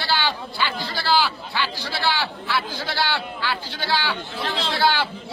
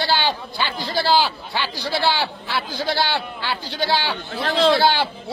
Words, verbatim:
টাকা সাতশো টাকা সাতশো টাকা আটশো টাকা আটশো টাকা উনত্রিশ টাকা